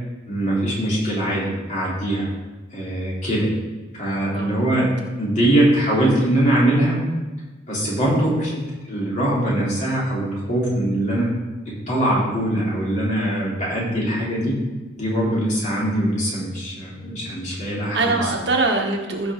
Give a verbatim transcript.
ما فيش مشكلة عادي هاعدّيها آآ كده. فاللي هو ديّة حاولت إن أنا أعملها، بس برضه حتّة الرهبة نفسها أو الخوف من اللي أنا الطلعة الأولى أو اللي أنا بأدّي الحاجة دي، دي برضه لسه عندي ولسه مش مش مش لاقي لها أنا حل الصراحة. مقدّرة اللي بتقوله،